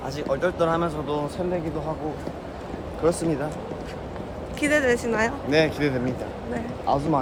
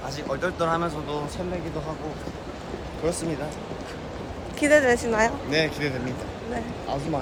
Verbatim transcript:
아직 얼떨떨하면서도 설레기도 하고 그렇습니다. 기대되시나요? 네, 기대됩니다. 네. 아주 많이.